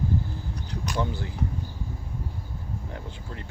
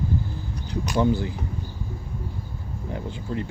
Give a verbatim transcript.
Too clumsy. That was a pretty